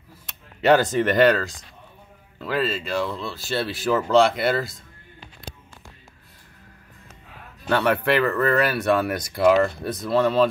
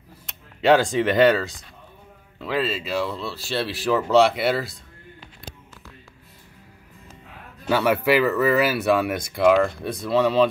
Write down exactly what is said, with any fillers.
Got to see the headers. There you go, little Chevy short block headers. Not my favorite rear ends on this car. This is one of the ones